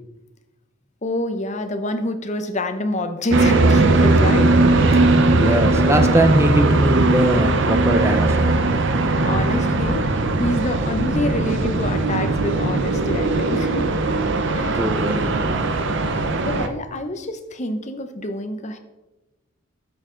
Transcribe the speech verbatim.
Oh, yeah, the one who throws random objects at people, right? Yes, last time he hit me with a proper dinosaur. Honestly, he's the only relative who attacks with honesty, I think. True, very true. Well, I was just thinking of doing a